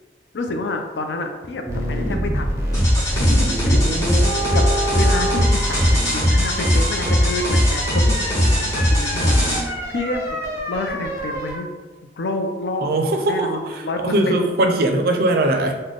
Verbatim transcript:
รู้สึกว่าตอนนั้นอะที่แบบอันนี้แทบไม่ทันกับเวลาที่เป็นเด็กไม่ได้เลยพี่ร้อยคะแนนเต็มไว้โล่งโล่งคือคือคนเขียนเขาก็ช่วยเราแหละ